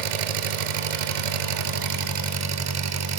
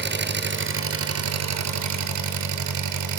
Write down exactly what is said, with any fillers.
(no speech)